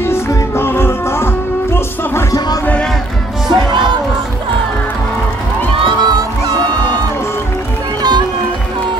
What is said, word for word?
İzmir dağlarında Mustafa Kemal Bey'e selam olsun.